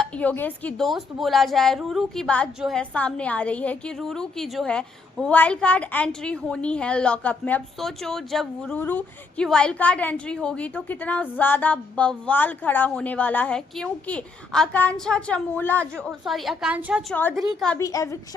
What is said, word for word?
योगेश की दोस्त बोला जाए, रूरू की बात जो है सामने आ रही है कि रूरू की जो है वाइल्ड कार्ड एंट्री होनी है लॉकअप में। अब सोचो जब रूरू की वाइल्ड कार्ड एंट्री होगी तो कितना ज़्यादा बवाल खड़ा होने वाला है, क्योंकि आकांक्षा चमोला जो सॉरी आकांक्षा चौधरी का भी एविक्शन